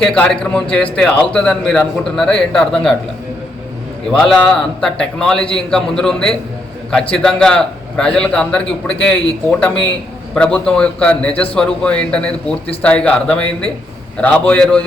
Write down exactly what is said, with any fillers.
కార్యక్రమం చేస్తే ఆగుతుందని మీరు అనుకుంటున్నారా ఏంటో అర్థం కావట్లేదు. ఇవాళ అంత టెక్నాలజీ ఇంకా ముందుంది. ఖచ్చితంగా ప్రజలకు అందరికీ ఇప్పటికే ఈ కూటమి ప్రభుత్వం యొక్క నిజస్వరూపం ఏంటనేది పూర్తి స్థాయిగా అర్థమైంది. రాబోయే రోజు